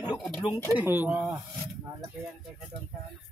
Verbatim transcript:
Oblong to eh. Oh. Ah, malaki yan kaysa doon sa ano.